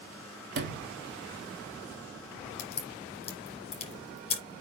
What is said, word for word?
(no speech)